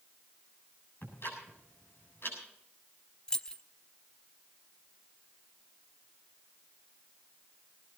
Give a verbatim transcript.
(no speech)